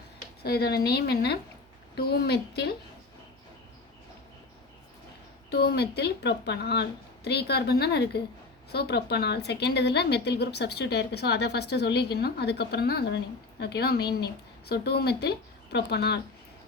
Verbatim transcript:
So இதோட name என்ன, two methyl two methyl propanol. Three carbon தானே இருக்குது, ஸோ ப்ரொப்பனால். செகண்ட் இதில் மெத்தில் குரூப் சப்ஸ்டியூட் ஆயிருக்கு, ஸோ அதை ஃபஸ்ட்டு சொல்லிக்கணும், அதுக்கப்புறம் தான் அதோட நேம். ஓகேவா, main name. So two methyl propanol.